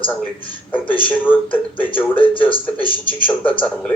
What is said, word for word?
चांगले, कारण पेशींवर जेवढे जास्त पेशींची क्षमता चांगली